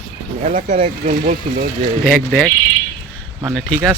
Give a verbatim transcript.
এলাকার একজন বলছিল যে দেখ দেখ মানে ঠিক আছে।